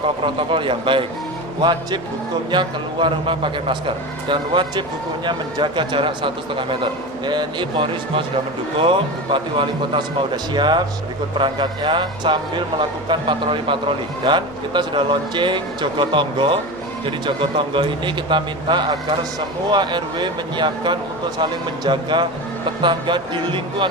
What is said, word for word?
Protokol yang baik, wajib hukumnya keluar rumah pakai masker dan wajib hukumnya menjaga jarak satu setengah meter. T N I Polri semua sudah mendukung, Bupati Wali Kota semua sudah siap, ikut perangkatnya sambil melakukan patroli-patroli. Dan kita sudah launching Jogo Tonggo. Jadi Jogo Tonggo ini kita minta agar semua R W menyiapkan untuk saling menjaga tetangga di lingkungan